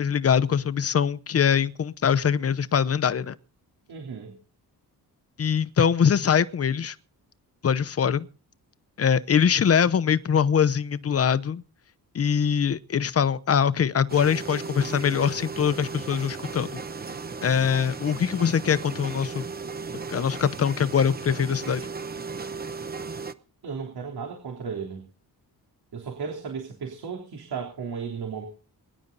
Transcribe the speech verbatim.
ligado com a sua missão, que é encontrar os fragmentos da espada lendária, né? Uhum. E então você sai com eles lá de fora. É, eles te levam meio que pra uma ruazinha do lado e eles falam, ah, ok, agora a gente pode conversar melhor sem todas as pessoas nos escutando. É, o que, que você quer contra o nosso, o nosso capitão, que agora é o prefeito da cidade? Eu não quero nada contra ele. Eu só quero saber se a pessoa que está com ele numa